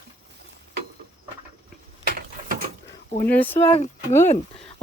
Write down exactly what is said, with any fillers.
오늘 수확은